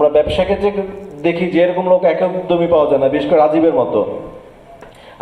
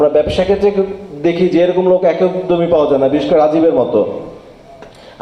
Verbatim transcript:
আমরা ব্যবসা ক্ষেত্রে দেখি যে এরকম লোক একক উদ্যমী পাওয়া যায় না, বিশেষ করে রাজীবের মতো।